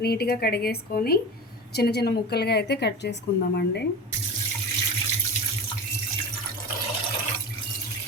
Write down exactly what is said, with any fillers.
నీట్గా కడిగేసుకొని చిన్న చిన్న ముక్కలుగా అయితే కట్ చేసుకుందామండి.